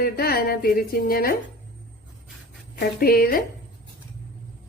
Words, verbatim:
എന്നിട്ട് അതിനെ തിരിച്ചിങ്ങനെ കട്ട് ചെയ്ത്